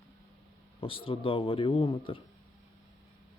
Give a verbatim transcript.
Пострадав варіометр.